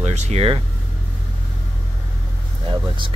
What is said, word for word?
Here. That looks good.